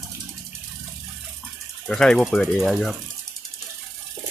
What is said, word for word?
ก็ใครก็เปิดแอร์อยู่ครับ